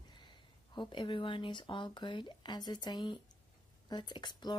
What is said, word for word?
Hope everyone is all good. As it's a let's explore